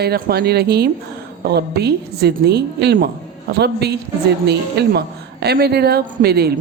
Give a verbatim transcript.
रहमानिर्रहीम। रब्बी ज़िदनी इल्मा, रब्बी ज़िदनी इल्मा, ऐ मेरे रब मेरे इल्म